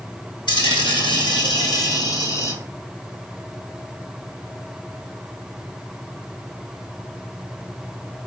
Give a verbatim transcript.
(no speech)